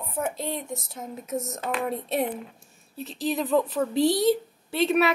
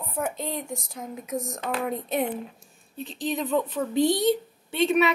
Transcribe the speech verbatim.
for A this time because it's already in. You can either vote for B, Big Mac